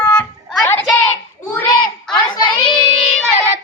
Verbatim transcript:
अच्छे, बुरे और सही गलत